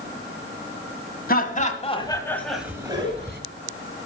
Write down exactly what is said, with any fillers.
(no speech)